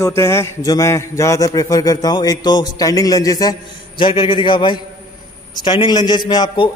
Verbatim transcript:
होते हैं जो मैं ज़्यादातर प्रेफर करता हूँ। एक तो स्टैंडिंग लंजेस है, जर करके दिखा भाई। स्टैंडिंग लंजेस में आपको